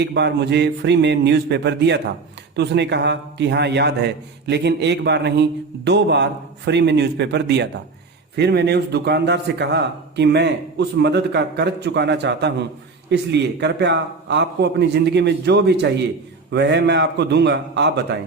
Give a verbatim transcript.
एक बार मुझे फ्री में न्यूज़पेपर दिया था, तो उसने कहा कि हाँ याद है, लेकिन एक बार नहीं दो बार फ्री में न्यूज़पेपर दिया था। फिर मैंने उस दुकानदार से कहा कि मैं उस मदद का कर्ज चुकाना चाहता हूँ, इसलिए कृपया आपको अपनी ज़िंदगी में जो भी चाहिए वह मैं आपको दूंगा, आप बताएं।